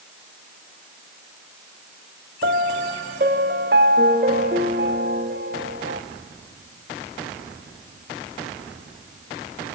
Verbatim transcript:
(no speech)